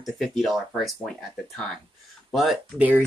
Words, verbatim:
the fifty dollar price point at the time. But there's